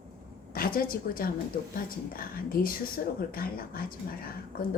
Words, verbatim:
낮아지고자 하면 높아진다. 네 스스로 그렇게 하려고 하지 마라. 그건